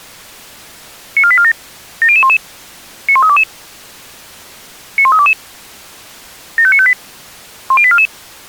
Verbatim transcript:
(no speech)